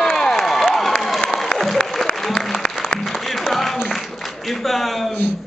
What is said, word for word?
І там, і там